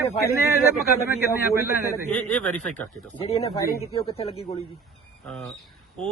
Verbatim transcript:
ਕਿੰਨੇ ਇਹਦੇ ਮੁਕੱਦਮੇ ਕਿੰਨੇ ਆ ਪਹਿਲਾਂ ਇਹਦੇ ਤੇ ਇਹ ਵੈਰੀਫਾਈ ਕਰਕੇ ਦੱਸੋ। ਜਿਹੜੀ ਇਹਨੇ ਫਾਇਰਿੰਗ ਕੀਤੀ ਉਹ ਕਿੱਥੇ ਲੱਗੀ ਗੋਲੀ ਜੀ?